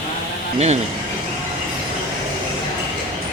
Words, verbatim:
Hmm.